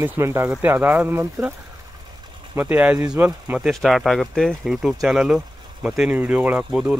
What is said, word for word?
Punishment ಆಗುತ್ತೆ. ಅದಾದ ನಂತರ ಮತ್ತು ಆ್ಯಸ್ ಯೂಸ್ವಲ್ ಮತ್ತೆ ಸ್ಟಾರ್ಟ್ ಆಗುತ್ತೆ ಯೂಟ್ಯೂಬ್ ಚಾನಲು. ಮತ್ತು ನೀವು ವಿಡಿಯೋಗಳು ಹಾಕ್ಬೋದು.